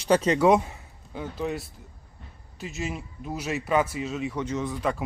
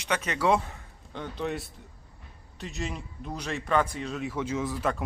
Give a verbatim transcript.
takiego to jest tydzień dłużej pracy, jeżeli chodzi o taką